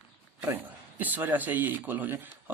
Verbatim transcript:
Triangle, इस वजह से ये इक्वल हो जाए।